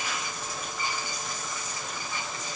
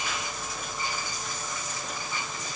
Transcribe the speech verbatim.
(no speech)